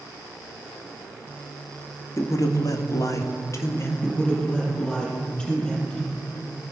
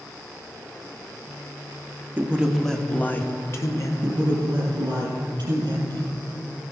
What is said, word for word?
It would have left light too empty. Would have left light too empty.